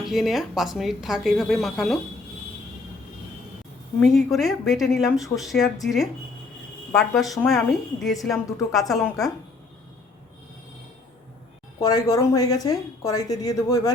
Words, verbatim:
মাখিয়ে নেওয়া, পাঁচ মিনিট থাক এইভাবে মাখানো। মিহি করে বেটে নিলাম সর্ষে আর জিরে। বাটবার সময় আমি দিয়েছিলাম দুটো কাঁচা লঙ্কা। কড়াই গরম হয়ে গেছে, কড়াইতে দিয়ে দেবো এবার